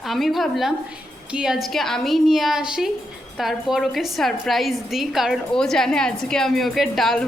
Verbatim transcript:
আমি ভাবলাম কি আজকে আমি নিয়ে আসি, তারপর ওকে সারপ্রাইজ দিই, কারণ ও জানে আজকে আমি ওকে ডাল